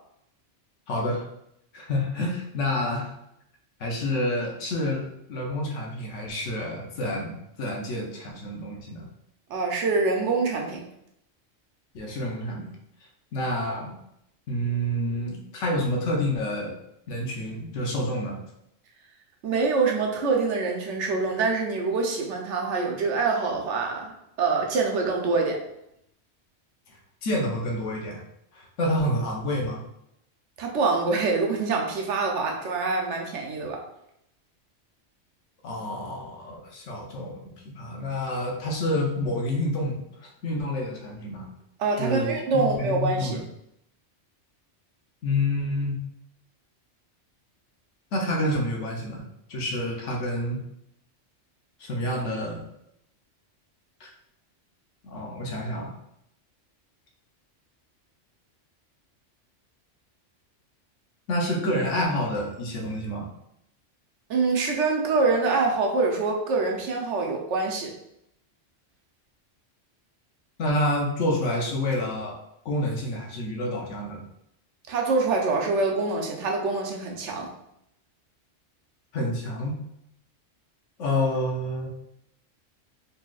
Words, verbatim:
好的，那还是是人工产品还是自然自然界产生的东西呢？呃，是人工产品。也是人工产品。那嗯，它有什么特定的人群就是受众呢？没有什么特定的人群受众，但是你如果喜欢它的话，有这个爱好的话，呃，见的会更多一点。见的会更多一点。那它很昂贵吗？它不昂贵，如果你想批发的话，这玩意儿还蛮便宜的吧？哦，小众品牌。那它是某个运动运动类的产品吗？啊、它跟就是运动没有运运关系。动的。嗯，那它跟什么有关系呢？就是它跟什么样的？哦，我想想啊。那是个人爱好的一些东西吗？嗯，是跟个人的爱好或者说个人偏好有关系。那它做出来是为了功能性的还是娱乐导向的？它做出来主要是为了功能性，它的功能性很强。很强。呃，